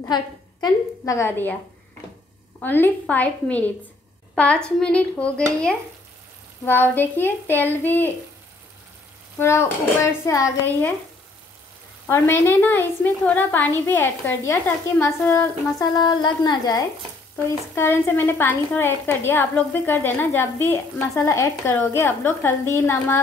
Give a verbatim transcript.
ढक्कन लगा दिया। ओनली फाइव मिनट्स, पाँच मिनट हो गई है। वाह, देखिए तेल भी थोड़ा ऊपर से आ गई है। और मैंने ना इसमें थोड़ा पानी भी ऐड कर दिया ताकि मसाला मसाला लग ना जाए, तो इस कारण से मैंने पानी थोड़ा ऐड कर दिया। आप लोग भी कर देना, जब भी मसाला ऐड करोगे आप लोग हल्दी, नमक